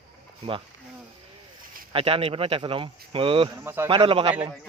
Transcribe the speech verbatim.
บ่อาจารย์นี่เพิ่นมาจากสนมเออมาโดนแล้วบ่ครับผม